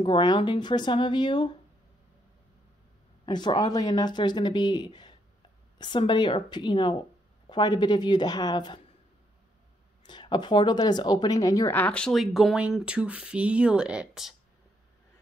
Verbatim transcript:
grounding for some of you. And for oddly enough, there's going to be somebody or, you know, quite a bit of you that have a portal that is opening and you're actually going to feel it.